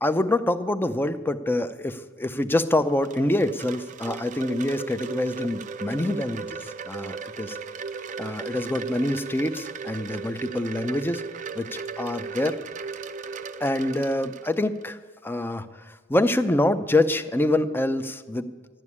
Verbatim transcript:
I would not talk about the world, but uh, if if we just talk about India itself, uh, I think India is categorized in many languages. Uh, it is uh, it has got many states and uh, multiple languages which are there, and uh, I think uh, one should not judge anyone else with